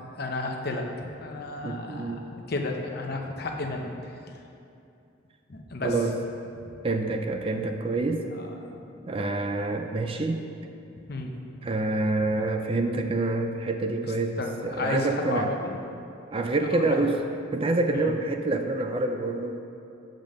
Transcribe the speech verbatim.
أنا هاقتلك، أنا كده، أنا هاخد حقي منك. بس. خلاص، فهمتك فهمتك كويس. آه ماشي. آه فهمتك انا في الحته دي كويس، بس بس آه عايز عايزك حاجة ع- عربي؟ عارف غير كده. قول لي بص، بقى. كنت عايز اكلمك في حته الافلام العربي برضه.